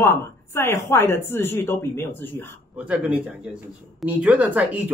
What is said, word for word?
话嘛，再坏的秩序都比没有秩序好。我再跟你讲一件事情，你觉得在一九